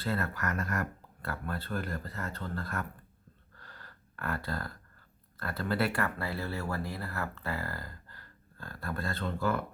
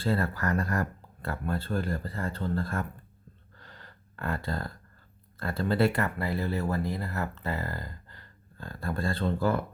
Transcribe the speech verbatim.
เช่นหลักพันนะครับกลับมาช่วยเหลือประชาชนนะครับอาจจะอาจจะไม่ได้กลับในเร็วๆวันนี้นะครับแต่ทางประชาชนก็